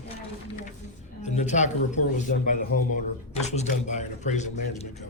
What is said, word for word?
The Nataka report was done by the homeowner. This was done by an appraisal management company.